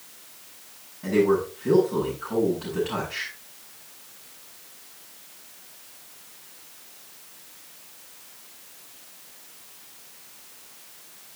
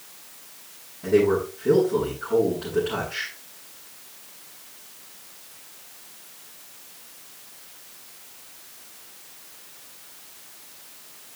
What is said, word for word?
and they were filthily cold to the touch.